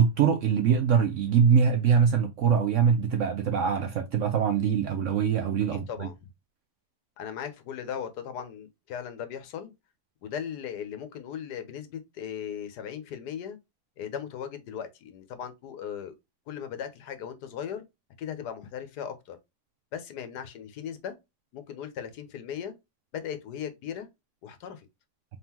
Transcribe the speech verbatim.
الطرق اللي بيقدر يجيب بيها بيها مثلا الكوره او يعمل بتبقى بتبقى اعلى، فبتبقى طبعا ليه الاولويه او ليه اكيد الافضليه. طبعا، انا معاك في كل ده، وده طبعا فعلا ده بيحصل. وده اللي اللي ممكن نقول بنسبة آه، سبعين في المية آه، ده متواجد دلوقتي. ان طبعا تو- آه، كل ما بدأت الحاجة وانت صغير اكيد هتبقى محترف فيها اكتر. بس ما يمنعش ان في نسبة، ممكن نقول ثلاثين في المية، بدأت وهي كبيرة واحترفت.